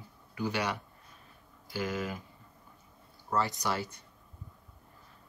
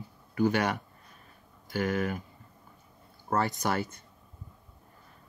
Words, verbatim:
do the uh, right side